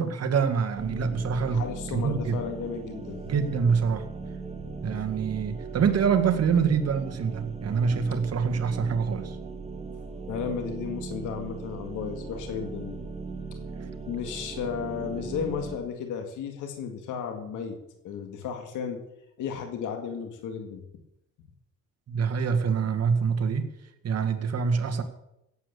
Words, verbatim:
حاجة ما يعني، لا بصراحة السمر جميل ده جدا فعلا جميل جدا. جدا بصراحة. يعني طب انت ايه رايك بقى في ريال مدريد بقى الموسم ده؟ يعني انا شايفها بصراحة مش احسن حاجة خالص. يعني ريال مدريد الموسم ده عامة على البايظ وحشة جدا. مش آه، مش زي المواسم اللي قبل كده، في تحس ان الدفاع ميت، الدفاع حرفيا اي حد بيعدي منه بسهولة جدا. ده حقيقة فعلا، انا معاك في النقطة دي. يعني الدفاع مش احسن